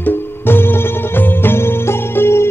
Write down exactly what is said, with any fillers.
(no speech)